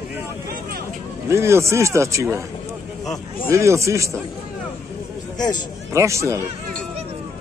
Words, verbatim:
Vidi li si šta, čive? Vidi li si šta? Praština li?